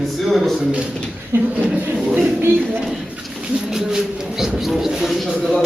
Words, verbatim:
Сили восени. Хочу зараз сказати